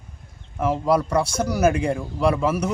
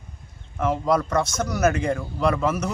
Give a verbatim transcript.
వాళ్ళ ప్రొఫెసర్ని అడిగారు, వాళ్ళ బంధువు